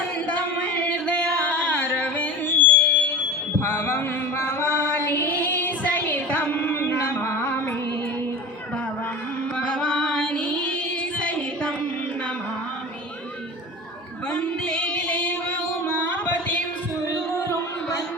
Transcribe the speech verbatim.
हृदयारविन्दे भवं भवानी सहितं नमामि भवं भवानी सहितं नमामि वन्दे